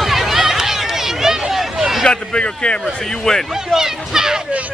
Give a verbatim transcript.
You got the bigger camera, so you win.